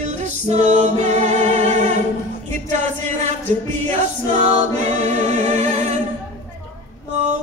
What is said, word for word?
Build a snowman. It doesn't have to be a snowman.